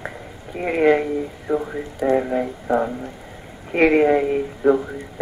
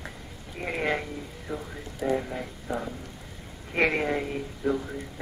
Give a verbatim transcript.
Kyrie Jesu Christe eleison. Kyrie Jesu Christe